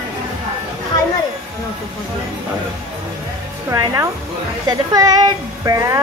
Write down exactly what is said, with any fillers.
Hi, Mari. Try now. Set the foot. Brown.